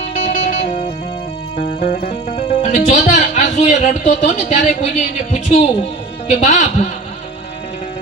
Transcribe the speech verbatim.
અને જોધાર આંસુએ રડતો હતો ને ત્યારે કોઈએ એને પૂછ્યું કે બાપ